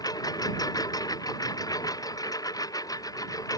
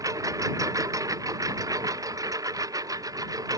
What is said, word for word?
(no speech)